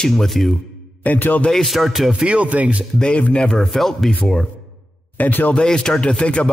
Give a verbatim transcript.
with you until they start to feel things they've never felt before, until they start to think about